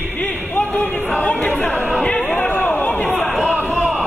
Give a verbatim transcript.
Вот умница, умница!